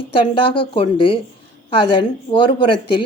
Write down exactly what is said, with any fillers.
தண்டாக கொண்டு அதன் ஒரு புறத்தில்